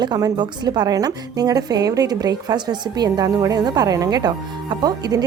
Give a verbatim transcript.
Comment ബോക്സിൽ പറയണം. നിങ്ങളുടെ ഫേവറേറ്റ് ബ്രേക്ക്ഫാസ്റ്റ് റെസിപ്പി എന്താണെന്നും കൂടെ ഒന്ന് പറയണം കേട്ടോ. അപ്പോൾ ഇതിൻ്റെ